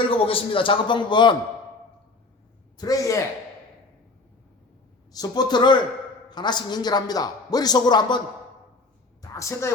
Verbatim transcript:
읽어보겠습니다. 작업 방법은 트레이에 스포트를 하나씩 연결합니다. 머릿속으로 한번 딱 생각해